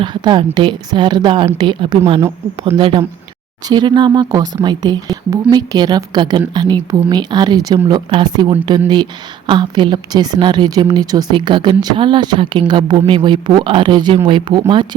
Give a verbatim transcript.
అర్హత అంటే శారద అంటే అభిమానం పొందడం. చిరునామా కోసమైతే భూమి కేర్ ఆఫ్ గగన్ అని భూమి ఆ రెజ్యూమ్లో రాసి ఉంటుంది. ఆ ఫిలప్ చేసిన రెజ్యూమ్ని చూసి గగన్ చాలా షాకింగ్గా భూమి వైపు ఆ రెజ్యూమ్ వైపు మార్చి